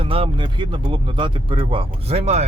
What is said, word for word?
нам необхідно було б надати перевагу. Займає